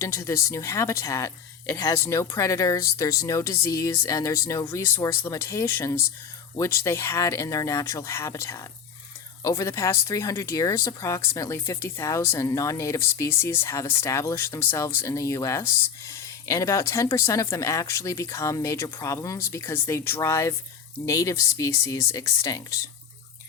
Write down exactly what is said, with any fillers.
into this new habitat, it has no predators, there's no disease, and there's no resource limitations which they had in their natural habitat. Over the past three hundred years, approximately fifty thousand non-native species have established themselves in the U S, and about ten percent of them actually become major problems because they drive native species extinct.